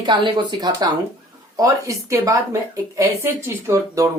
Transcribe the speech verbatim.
निकालने को सिखाता हूँ और इसके बाद मैं एक ऐसे चीज की ओर दौड़ूंगा